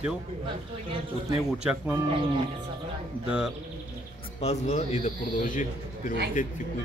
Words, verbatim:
От него очаквам да спазва и да продължи приоритетите,